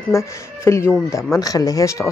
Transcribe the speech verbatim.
في اليوم ده، ما نخليهاش